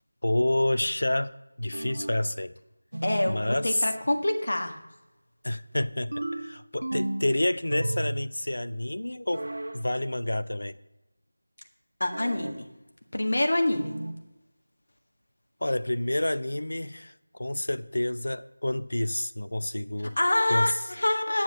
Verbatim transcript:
Poxa, difícil essa aí. É, eu botei pra Mas complicar. pô, te- teria que necessariamente ser anime ou vale mangá também? Ah, anime. Primeiro anime. Olha, primeiro anime, com certeza One Piece. Não consigo Ah, pensar.